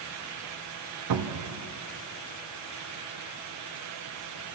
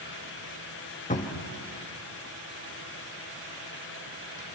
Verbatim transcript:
(no speech)